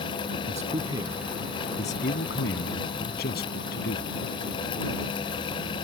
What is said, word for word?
is prepare his able commander just what to do.